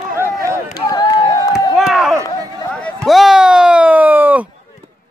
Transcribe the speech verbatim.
Wow! Whoa!